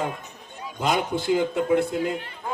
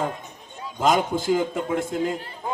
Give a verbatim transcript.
ಬಹಳ ಖುಷಿ ವ್ಯಕ್ತಪಡಿಸ್ತೀನಿ.